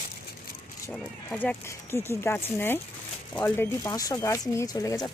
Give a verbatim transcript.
চলো দেখা যাক কী কী গাছ নেয়। অলরেডি পাঁচশো গাছ নিয়ে চলে গেছে।